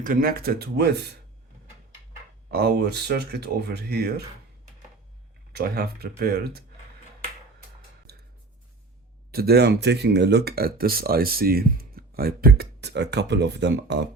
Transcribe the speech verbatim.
connect it with our circuit over here, which I have prepared. Today I'm taking a look at this I C. I picked a couple of them up.